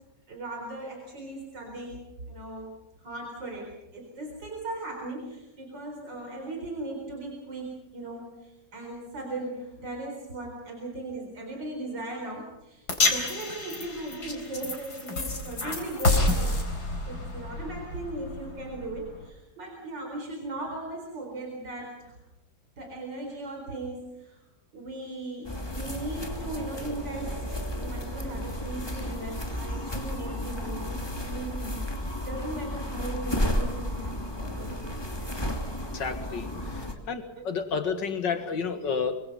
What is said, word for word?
rather actually study, you know, hard for it. it these things are happening because uh, everything need to be quick, you know, and sudden. That is what everything is. Everybody desire now. Definitely, if you have the resources, you certainly go for it. It's not a bad thing if you can do it. But yeah, we should not always forget that the energy or things we we need to, you know, invest. No matter the habits we need to invest. I actually want to do it. Doesn't matter how you do it. Exactly. And uh, the other thing that uh, you know uh,